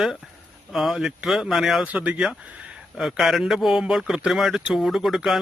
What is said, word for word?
Litre നനയാതെ ശ്രദ്ധിക്കുക. Current പോകുമ്പോൾ കൃത്യമായിട്ട് ചൂട് കൊടുക്കാൻ